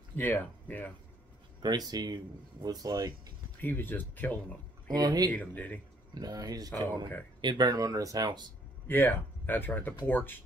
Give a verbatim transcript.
Yeah, yeah. Gracie was like... He was just killing them. He well, didn't he, eat them, did he? No, he just killed oh, okay. them. He'd burn them under his house. Yeah, that's right. The porch.